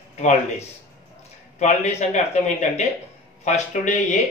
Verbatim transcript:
twelve days twelve days అంటే అర్థం ఏంటంటే ఫస్ట్ డే ఏ